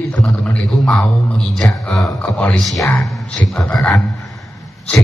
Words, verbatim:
teman-teman itu mau menginjak ke kepolisian sing babakan